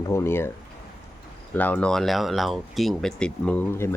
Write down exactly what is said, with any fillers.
พวกนี้เรานอนแล้วเรากิ้งไปติดมุ้งใช่ไหม